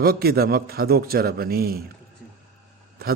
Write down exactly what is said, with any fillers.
ꯊꯕꯛꯀꯤꯗꯃꯛ ꯊꯥꯗꯣꯛꯆꯔꯕꯅꯤ꯫